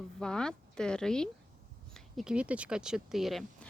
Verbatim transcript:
два, три і квіточка чотири.